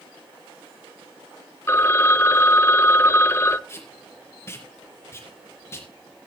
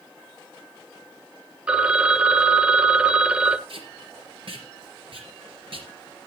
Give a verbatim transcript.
(no speech)